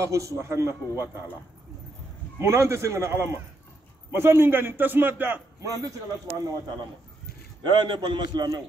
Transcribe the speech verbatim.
Allah subhanahu wa ta'ala munante singana alama masa minga ni tasma da munante singana Allah subhanahu wa ta'ala ya ne bal maslama